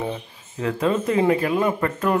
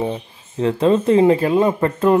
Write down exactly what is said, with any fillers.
இதை தவிர்த்து இன்றைக்கி எல்லாம் பெட்ரோல்